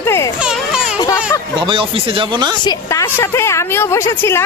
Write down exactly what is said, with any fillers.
বাবা অফিসে যাব না, তার সাথে আমিও বসেছিলাম।